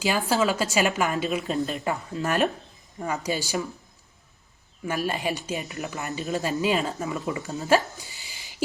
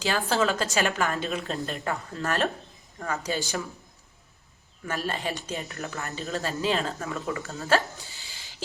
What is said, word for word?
വ്യത്യാസങ്ങളൊക്കെ ചില പ്ലാന്റുകൾക്ക് ഉണ്ട് കേട്ടോ. എന്നാലും അത്യാവശ്യം നല്ല ഹെൽത്തി ആയിട്ടുള്ള പ്ലാന്റുകൾ തന്നെയാണ് നമ്മൾ കൊടുക്കുന്നത്.